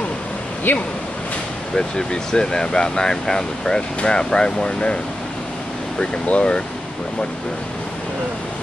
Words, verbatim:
Yum. Bet you'd be sitting at about nine pounds of pressure. Nah, probably more than that. Freaking blower. How much is that?